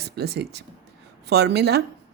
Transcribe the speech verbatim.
plus h. Formula